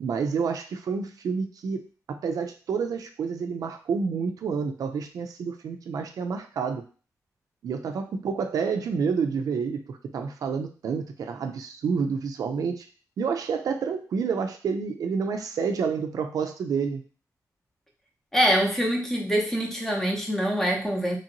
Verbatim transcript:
Mas eu acho que foi um filme que, apesar de todas as coisas, ele marcou muito o ano. Talvez tenha sido o filme que mais tenha marcado. E eu tava com um pouco até de medo de ver ele, porque tava falando tanto que era absurdo visualmente. E eu achei até tranquilo, eu acho que ele, ele não excede além do propósito dele. É, é um filme que definitivamente não é conven